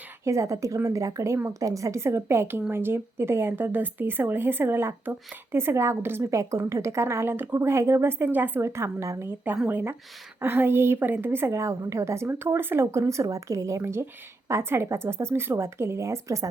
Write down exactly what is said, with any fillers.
हे जातात तिकडं मंदिराकडे. मग त्यांच्यासाठी सगळं पॅकिंग म्हणजे तिथे गेल्यानंतर दस्ती सगळं हे सगळं लागतं ते सगळं अगोदरच मी पॅक करून ठेवते, कारण आल्यानंतर खूप घाई गडबड असते आणि जास्त वेळ थांबणार नाही. त्यामुळे ना येईपर्यंत मी सगळं आवरून ठेवत असे. मग थोडंसं लवकर मी सुरुवात केलेली आहे, म्हणजे पाच साडेपाच वाजताच मी सुरुवात केलेली आहे आज प्रसाद